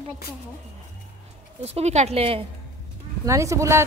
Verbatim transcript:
बच्चा है, उसको भी काट ले। नानी से बुला